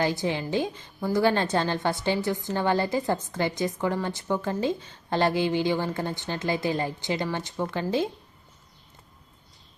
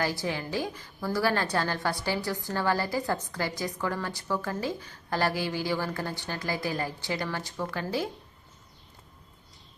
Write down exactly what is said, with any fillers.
Try చేయండి. ముందుగా నా ఛానల్ ఫస్ట్ టైం చూస్తున్న వాళ్ళైతే సబ్స్క్రైబ్ చేసుకోవడం మర్చిపోకండి. అలాగే ఈ వీడియో కనుక నచ్చినట్లయితే లైక్ చేయడం మర్చిపోకండి.